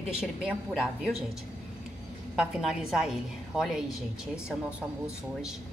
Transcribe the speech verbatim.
Deixa ele bem apurado, viu, gente? Pra finalizar ele. Olha aí, gente, esse é o nosso almoço hoje.